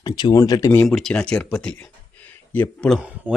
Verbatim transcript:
ചൂണ്ടിട്ട് മീൻ പിടിച്ചിന് ആ ചെറുപ്പത്തിൽ എപ്പോഴും